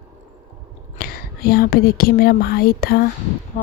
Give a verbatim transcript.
यहाँ पे देखिए मेरा भाई था